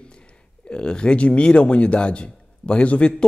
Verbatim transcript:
redimir a humanidade, vai resolver